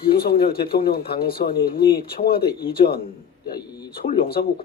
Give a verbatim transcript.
윤석열 대통령 당선인이 청와대 이전 이 서울 용산구